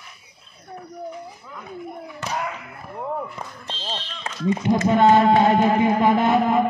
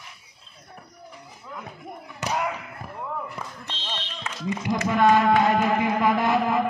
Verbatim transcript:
मिथ्या पर आया है जो टीम का